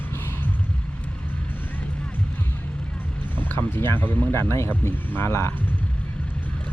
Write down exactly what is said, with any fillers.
คำสีย่างเขาเป็นเมืองด่านในครับนี่มาลา